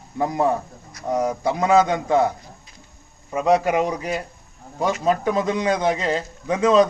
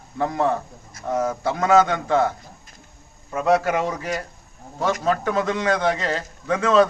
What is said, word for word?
ನಮ್ಮ ತಮ್ಮನಾದಂಥ ಪ್ರಭಾಕರ್ ಅವ್ರಿಗೆ ಮೊಟ್ಟ ಮೊದಲನೇದಾಗಿ ಧನ್ಯವಾದ.